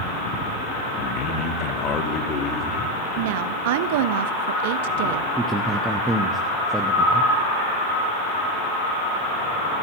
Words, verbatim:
And you can hardly believe it. Now, I'm going off for eight days. We can pack our things, said the vicar.